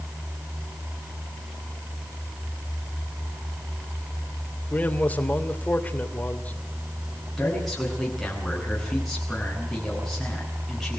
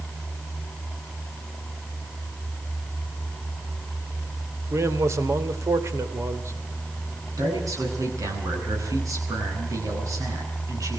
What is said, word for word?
Grim was among the fortunate ones. Darting swiftly downward, her feet spurned the yellow sand, and she